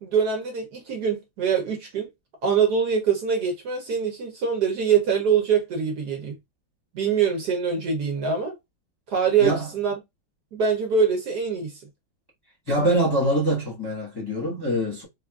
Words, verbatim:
dönemde de iki gün veya üç gün Anadolu yakasına geçmen senin için son derece yeterli olacaktır gibi geliyor. Bilmiyorum senin önceliğin ne ama tarih Ya açısından bence böylesi en iyisi. ya ben adaları da çok merak ediyorum. Ee,